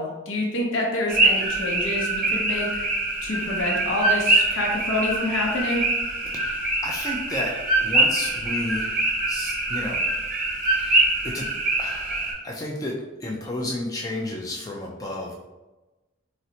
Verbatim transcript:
Do you think that there's any changes we could make to prevent all this cacophony from happening? I think that once we, you know, it's. I think that imposing changes from above